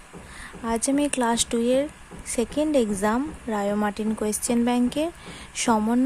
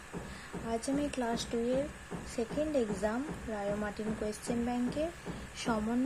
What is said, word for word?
আজ আমি class two এর second exam Rayo Martin question ব্যাংকের সমন্বয়